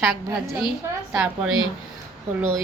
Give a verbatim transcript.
শাক ভাজি, তারপরে হলো